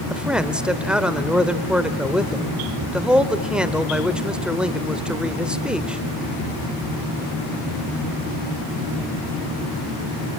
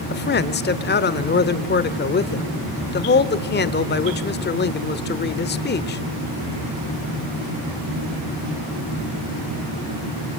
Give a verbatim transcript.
A friend stepped out on the northern portico with him to hold the candle by which Mister Lincoln was to read his speech.